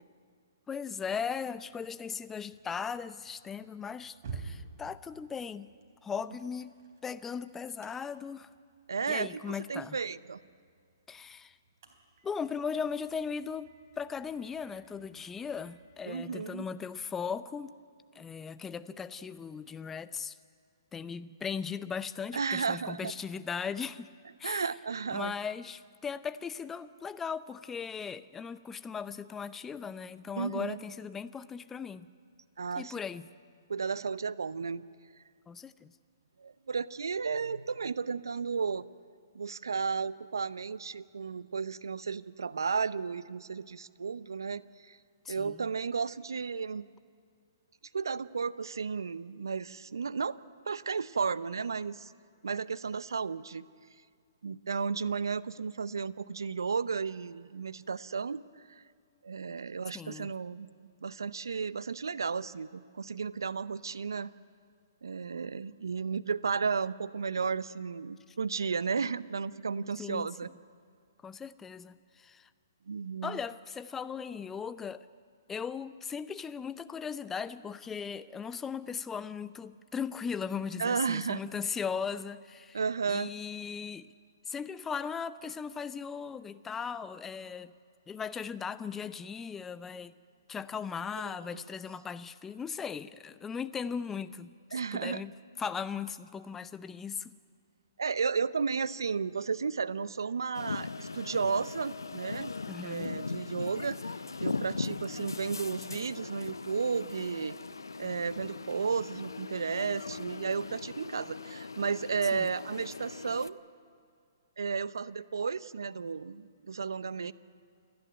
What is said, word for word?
Pois é, as coisas têm sido agitadas esses tempos, mas tá tudo bem. Hobby me pegando pesado. E É, o aí, que que como é você que tem tá? feito? Bom, primordialmente eu tenho ido pra academia, né, todo dia, é, tentando Uhum. manter o foco. É, aquele aplicativo, o Gym Rats, tem me prendido bastante por questão de competitividade. Mas tem até que tem sido legal, porque eu não costumava ser tão ativa, né? Então agora tem Uhum. sido bem importante pra mim. Ah, E por sim. aí? Cuidar da saúde é bom, né? Com certeza. Por aqui é, também tô tentando buscar ocupar a mente com coisas que não sejam do trabalho e que não sejam de estudo, né? Eu Sim. também gosto de, de cuidar do corpo, assim, mas n- não para ficar em forma, né? Mas, mas a questão da saúde. Então, de manhã eu costumo fazer um pouco de yoga e meditação. É, eu acho que está Sim. sendo bastante, bastante legal, assim, tô conseguindo criar uma rotina é, e me prepara um pouco melhor, assim, pro dia, né? Para não ficar muito Sim, ansiosa. sim. Com certeza. Olha, você falou em yoga. Eu sempre tive muita curiosidade, porque eu não sou uma pessoa muito tranquila, vamos dizer assim. Eu sou muito Ah, ansiosa. aham, E sempre me falaram, ah, porque você não faz yoga e tal? É, ele vai te ajudar com o dia a dia, vai te acalmar, vai te trazer uma paz de espírito. Não sei, eu não entendo muito. Se puder me falar muito, um pouco mais sobre isso. É, eu, eu também, assim, vou ser sincera, eu não sou uma estudiosa, né, é, de yoga. Eu pratico, assim, vendo os vídeos no YouTube, é, vendo posts no Pinterest, e aí eu pratico em casa. Mas é, Sim. a meditação é, eu faço depois, né, do, dos alongamentos.